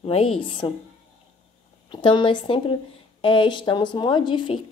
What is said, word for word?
Não é isso? Então, nós sempre é, estamos modificando